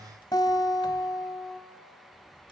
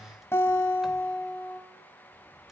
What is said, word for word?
(no speech)